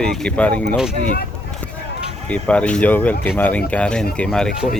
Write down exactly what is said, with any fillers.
Kay paring Nogi, kay paring Joel, kay maring Karen, kay Marikoy.